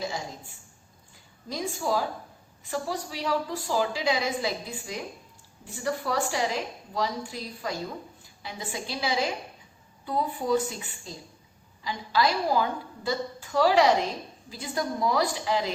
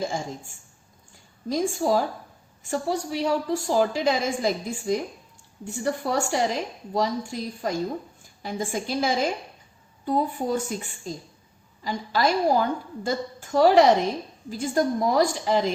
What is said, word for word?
arrays. Means what? Suppose we have two sorted arrays like this way. This is the first array one, three, five and the second array two, four, six, eight. And I want the third array, which is the merged array,